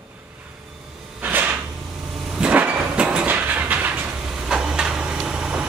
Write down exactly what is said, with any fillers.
(no speech)